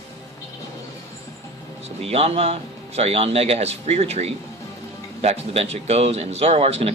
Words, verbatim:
So the Yanma, sorry, Yanmega has free retreat. Back to the bench it goes, and Zoroark's going to